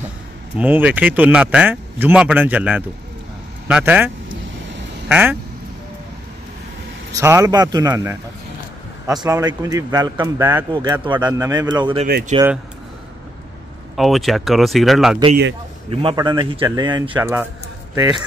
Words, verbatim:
मुँह वेखे तू नत है जुम्मा पढ़न चलना है तू नत है हैं साल बाद तू नहाना है। अस्सलाम वालेकुम जी, वेलकम बैक हो गया तुहाडा नवे व्लॉग दे विच। आओ चेक करो सिगरेट लग गई है। जुम्मा पढ़न असीं चले हैं इंशाल्लाह ते